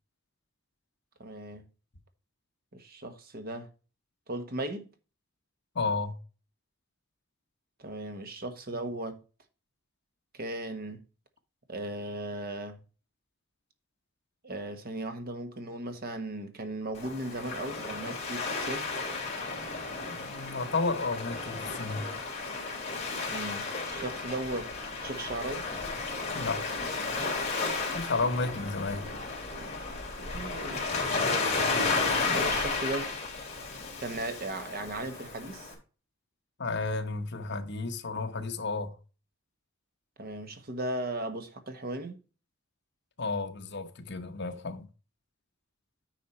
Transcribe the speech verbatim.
تمام. الشخص ده قلت ميت. اه. تمام. الشخص دوت كان آه آه ثانية واحدة، ممكن نقول مثلا كان موجود من زمان قوي أو مات فيه الشخصية. يعتبر اه ماتوا في السنين. مم. الشخص دوت شيخ شعراوي. لا، مش حرام ميت من زمان. الشخص ده كان ع- يعني عالم في الحديث. عالم في الحديث، علوم الحديث اه. تمام. الشخص ده أبو إسحاق الحويني. اه بالظبط كده، الله يرحمه.